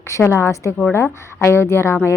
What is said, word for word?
లక్షల ఆస్తి కూడా అయోధ్య రామయ్య